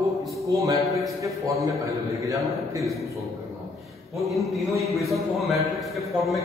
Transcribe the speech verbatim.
तो इसको मैट्रिक्स के फॉर्म में पहले लेके जाना है, फिर इसको सोल्व करना है। तो इन तीनों इक्वेशन को हम मैट्रिक्स के फॉर्म में